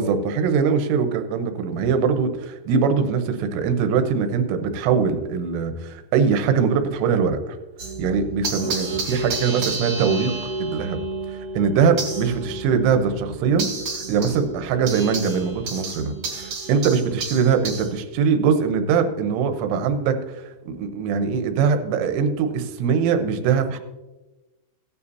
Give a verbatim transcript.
بالظبط، حاجه زي ناو شير والكلام ده كله. ما هي برضو دي برضو بنفس الفكره. انت دلوقتي انك انت بتحول ال- اي حاجه من غير بتحولها لورق. يعني بيسموها في حاجه كده مثلا اسمها توريق الذهب. ان الذهب مش بتشتري الذهب ذات شخصيا. يعني مثلا حاجه زي منجم الموجود في مصر ده، انت مش بتشتري ذهب، انت بتشتري جزء من الذهب. ان هو فبقى عندك م- يعني ايه، الذهب بقى قيمته اسميه مش ذهب